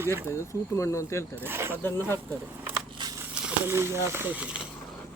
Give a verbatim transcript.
ಇರ್ತದೆ ಸೂಟು ಮಣ್ಣು ಅಂತ ಹೇಳ್ತಾರೆ, ಅದನ್ನು ಹಾಕ್ತಾರೆ. ಅದನ್ನು ಈಗ ಹಾಕ್ತಾ ಇದ್ದೀವಿ.